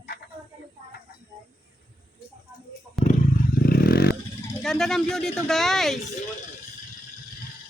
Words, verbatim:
Ganda ng view dito guys.